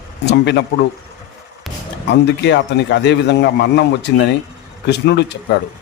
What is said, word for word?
చంపినప్పుడు అందుకే అతనికి అదే విధంగా మరణం వచ్చిందని కృష్ణుడు చెప్పాడు.